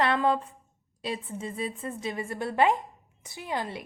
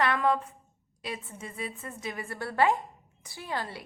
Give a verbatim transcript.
sum of its digits is divisible by three only.